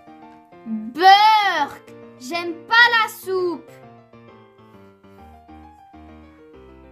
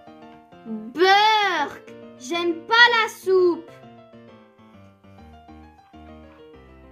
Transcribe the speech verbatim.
Burk, j'aime pas la soupe.